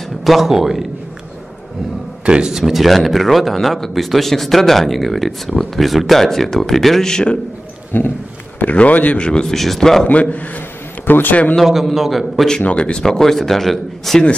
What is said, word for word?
плохой. То есть материальная природа, она как бы источник страданий, говорится. Вот в результате этого прибежища в природе, в живых существах мы получаем много-много, очень много беспокойства, даже сильных